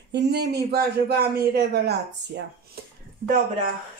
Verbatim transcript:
Innymi warzywami rewelacja. Dobra,